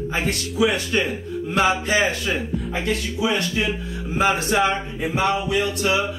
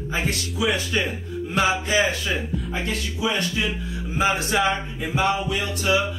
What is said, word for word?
I guess you question my passion. I guess you question my desire and my will to